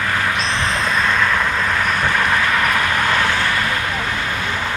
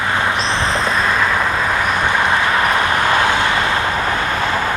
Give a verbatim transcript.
(no speech)